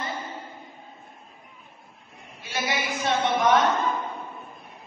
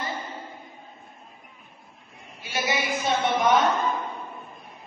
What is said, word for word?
ilagay sa baba.